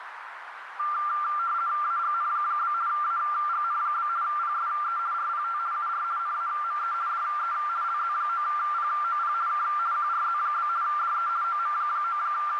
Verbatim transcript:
(no speech)